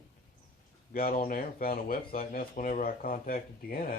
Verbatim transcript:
got on there and found a website, and that's whenever I contacted Deanna